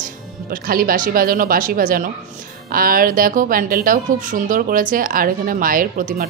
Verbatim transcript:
খালি বাঁশি বাজানো বাঁশি বাজানো। আর দেখো প্যান্ডেলটাও খুব সুন্দর করেছে। আর এখানে মায়ের প্রতিমা